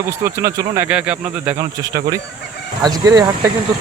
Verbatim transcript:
বুঝতে পারছেন না, চলুন একে একে আপনাদের দেখানোর চেষ্টা করি। আজকের এই হাটটা কিন্তু